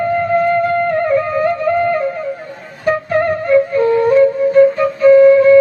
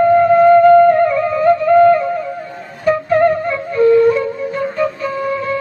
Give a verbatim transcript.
(no speech)